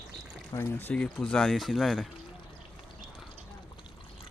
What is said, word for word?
Fajnie, sige, puzali si lele.